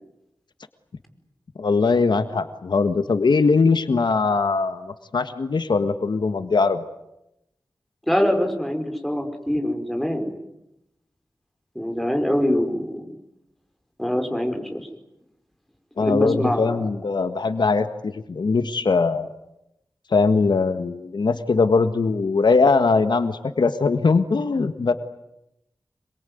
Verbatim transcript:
والله معاك حق في الحوار ده. طب ايه الانجليش، ما ما بتسمعش انجليش ولا كله مضي عربي؟ لا لا، بسمع انجلش طبعا كتير من زمان، من زمان قوي، وانا بسمع انجلش اصلا. انا بحب برضه اسمع. فاهم، ب- بحب حاجات كتير في الانجليش. فاهم ال- الناس كده برضه رايقه، انا أي نعم مش فاكر اساميهم.